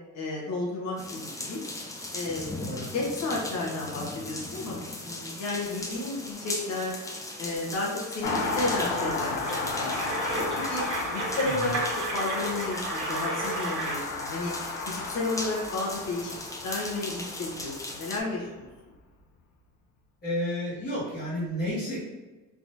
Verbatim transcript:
e, doldurmak için e, net saatlerden bahsediyoruz ama yani bildiğimiz yiyecekler e, daha çok sekizde herhalde miktar olarak çok fazla oluyoruz. Hani fiziksel olarak bazı değişiklikler mi hissediyoruz? Neler yaşıyoruz? Ee, yok yani neyse